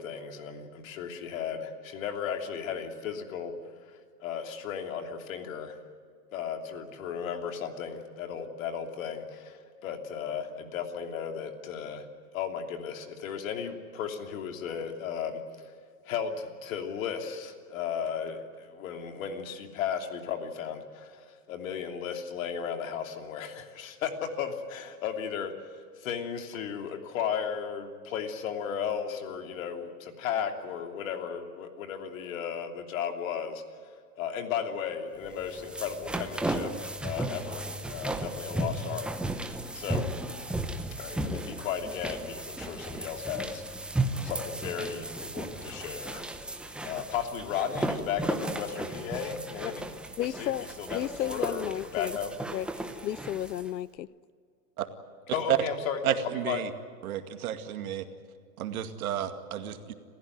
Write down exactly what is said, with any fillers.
things, and I'm, I'm sure she had, she never actually had a physical uh, string on her finger uh, to, to remember something, that old, that old thing. But uh, I definitely know that, uh, oh my goodness, if there was any person who was uh, um, held to lists, uh, when, when she passed, we probably found a million lists laying around the house somewhere of, of either things to acquire, place somewhere else, or, you know, to pack, or whatever, whatever the, uh, the job was. Uh, and by the way, the most incredible penmanship uh, ever, uh, definitely a lost art. So, uh, be quiet again, because I'm sure somebody else has something very important to share. Uh, possibly Rodney, who's back up in Western P A. Lisa, Lisa was unmiking. Rick, Lisa was unmiking. Uh, oh, okay, I'm sorry. Actually me, Rick. It's actually me. I'm just, uh, I just.